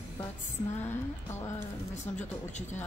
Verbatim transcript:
Vůbec ne, ale myslím, že to určitě